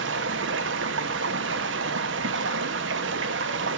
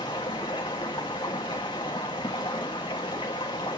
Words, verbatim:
(no speech)